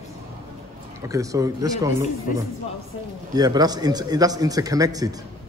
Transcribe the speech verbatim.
Okay, so let's yeah, go and look is, for that. Yeah, but that's inter that's interconnected.